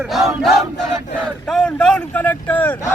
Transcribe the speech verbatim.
Down, down, collector. Down, down, collector.